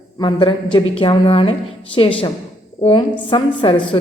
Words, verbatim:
മന്ത്രം ജപിക്കാവുന്നതാണ്. ശേഷം ഓം സം സരസ്വതി